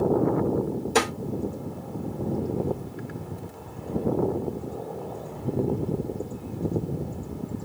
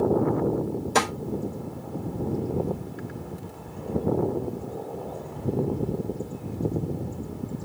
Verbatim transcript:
(no speech)